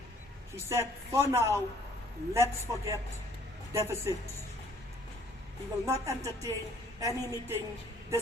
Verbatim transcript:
He said, for now, let's forget deficits. We will not entertain any meeting